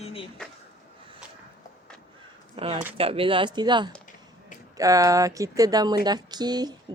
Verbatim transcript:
Ini. Ha, cakap Bella Astila. Uh, kita dah mendaki